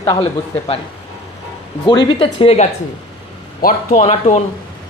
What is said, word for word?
তাহলে বুঝতে পারি গরিবিতে ছেয়ে গেছে, অর্থ অনাটন,